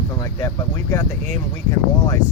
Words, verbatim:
something like that. But we've got the aim weekend walleye